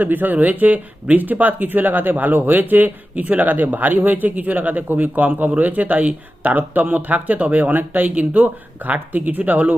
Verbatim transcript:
বিষয় রয়েছে। বৃষ্টিপাত কিছু এলাকাতে ভালো হয়েছে, কিছু এলাকাতে ভারী হয়েছে, কিছু এলাকাতে খুবই কম কম রয়েছে, তাই তারতম্য থাকছে, তবে অনেকটাই কিন্তু ঘাটতি কিছুটা হলেও